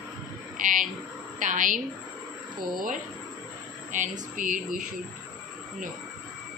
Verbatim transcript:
and time four and speed we should know.